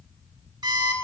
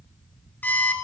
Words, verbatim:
(no speech)